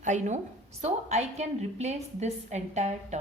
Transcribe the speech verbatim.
I know, so I can replace this entire term.